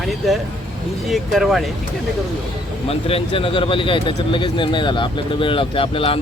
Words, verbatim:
आणि ही जी एक करवाढ आहे ती कमी करून घेऊ. मंत्र्यांच्या नगरपालिका आहे त्याच्यात लगेच निर्णय झाला. आपल्याकडे वेळ लागतो. आपल्याला